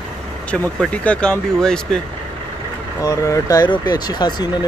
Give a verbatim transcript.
चमक पट्टी का काम भी हुआ है इस पर और टायरों पे अच्छी खासी इन्होंने